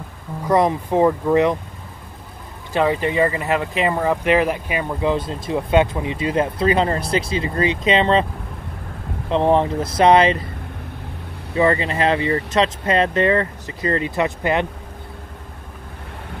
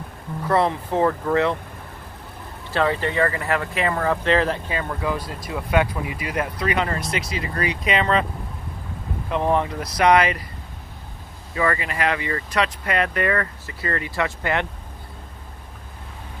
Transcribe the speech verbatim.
chrome Ford grille. Tell right there, you're going to have a camera up there. That camera goes into effect when you do that three hundred sixty degree camera. Come along to the side. You are going to have your touchpad there, security touchpad.